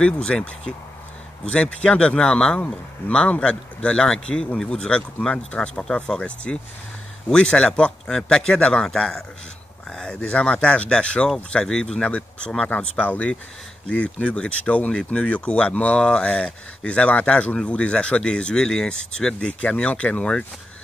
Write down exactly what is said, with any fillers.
vous impliquer. Vous impliquer en devenant membre, membre de l'Ancré au niveau du regroupement du transporteur forestier. Oui, ça apporte un paquet d'avantages. Euh, des avantages d'achat, vous savez, vous en avez sûrement entendu parler, les pneus Bridgestone, les pneus Yokohama, euh, les avantages au niveau des achats des huiles et ainsi de suite, des camions Kenworth.